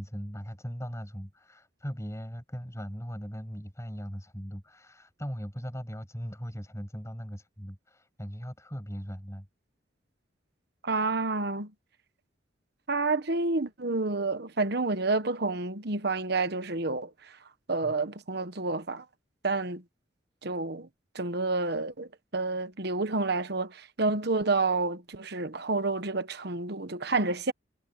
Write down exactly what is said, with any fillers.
蒸，把它蒸到那种特别跟软糯的跟米饭一样的程度。但我也不知道到底要蒸多久才能蒸到那个程度，感觉要特别软烂。啊，它这个反正我觉得不同地方应该就是有呃不同的做法，但就整个呃流程来说，要做到就是扣肉这个程度，就看着像。